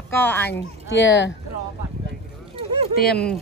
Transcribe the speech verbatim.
co ảnh tia tiêm